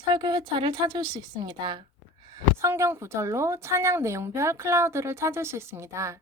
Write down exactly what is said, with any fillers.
설교 회차를 찾을 수 있습니다. 성경 구절로 찬양 내용별 클라우드를 찾을 수 있습니다.